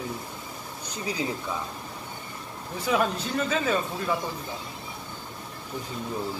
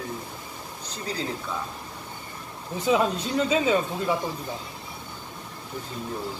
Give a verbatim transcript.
십 일이니까 벌써 한 이십 년 됐네요. 독일 갔다 온 지가. 구십 년